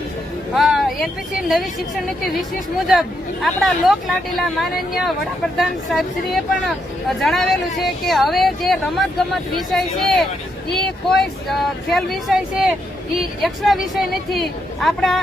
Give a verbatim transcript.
એનપીસી નવી શિક્ષણ નીતિ વીસ વીસ મુજબ આપણા લોક લાડીલા માનનીય વડાપ્રધાન સાહેબશ્રીએ પણ જણાવેલું છે કે હવે જે રમત ગમત વિષય છે એ કોઈ ખેલ વિષય છે એ એક્સ્ટ્રા વિષય નથી. આપણા